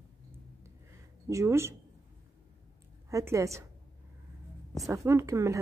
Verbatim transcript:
جوج ها ثلاثة صافي. ونكمل